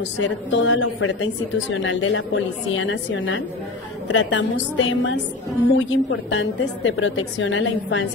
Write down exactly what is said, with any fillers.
Conocer toda la oferta institucional de la Policía Nacional. Tratamos temas muy importantes de protección a la infancia